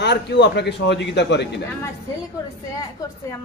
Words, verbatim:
আর কেউ আপনাকে সহযোগিতা করে কিনা? আমার ছেলে করেছে করছে